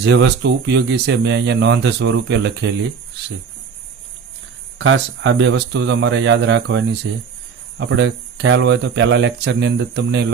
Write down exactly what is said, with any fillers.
જે વસ્તુ ઉપયોગી છે મેં અહીંયા નોંધ સ્વરૂપે લખેલી છે. ખાસ આ બે વસ્તુ તમારે યાદ રાખવાની છે. આપણે ખ્યાલ હોય તો પહેલા લેક્ચરની અંદર તમને